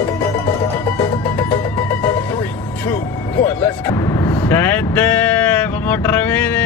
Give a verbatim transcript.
Three, two, one, let's go. शायद वो motorway